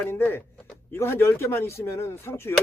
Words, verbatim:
아닌데 이거 한 열 개만 있으면은 상추